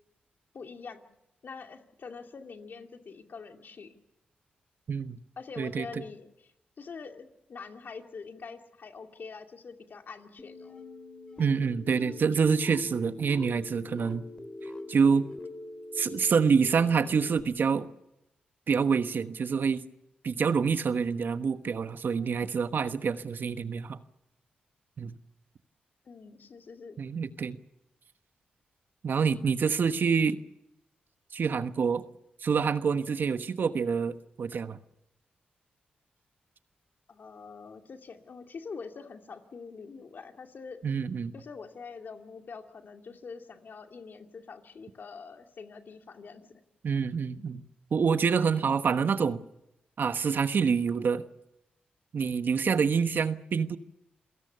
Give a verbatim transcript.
不一样，那真的是宁愿自己一个人去。嗯，而且我觉对对对。得你就是男孩子应该还 OK 啦，就是比较安全哦。嗯嗯，对对，这这是确实的，因为女孩子可能就生生理上她就是比较比较危险，就是会比较容易成为人家的目标了，所以女孩子的话还是比较小心一点比较好。嗯，嗯，是是是。对对对。然后你你这次去去韩国，除了韩国，你之前有去过别的国家吗？呃，之前哦，其实我也是很少去旅游啦，但是嗯嗯就是我现在的目标可能就是想要一年至少去一个新的地方这样子。嗯嗯嗯，我我觉得很好啊，反正那种啊时常去旅游的，你留下的印象并不